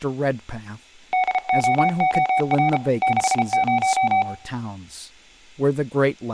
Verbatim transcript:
Doctor Redpath as one who could fill in the vacancies in the smaller towns, where the Great